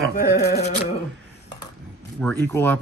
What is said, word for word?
Boo. We're equal up.